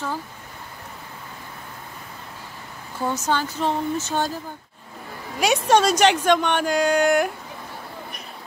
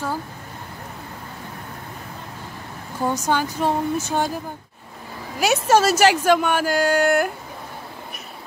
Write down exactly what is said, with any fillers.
Konsantre olmuş hale bak. Ve salıncak zamanı.